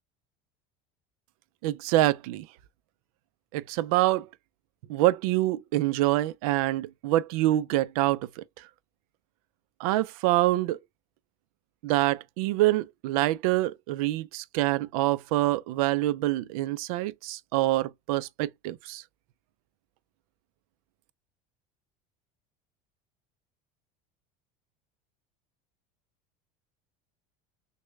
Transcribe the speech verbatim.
Exactly. It's about what you enjoy and what you get out of it. I've found that even lighter reads can offer valuable insights or perspectives.